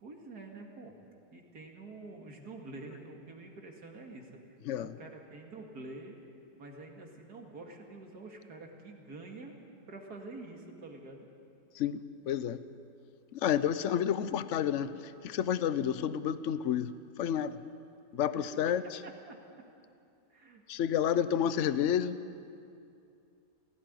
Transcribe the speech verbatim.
Pois é, né, pô? E tem no, os dublês, o que me impressiona é isso. O É. cara tem dublê, mas ainda assim não gosta de usar os caras que ganha pra fazer isso, tá ligado? Sim, pois é. Ah, deve ser uma vida confortável, né? O que que você faz da vida? Eu sou dublê do Tom Cruise. Não faz nada. Vai pro set, chega lá, deve tomar uma cerveja.